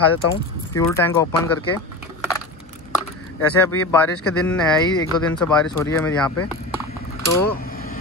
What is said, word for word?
दिखा देता हूँ फ्यूल टैंक ओपन करके। ऐसे अभी बारिश के दिन है ही, एक दो दिन से बारिश हो रही है मेरे यहाँ पे, तो